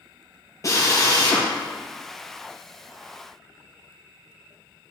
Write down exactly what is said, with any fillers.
(no speech)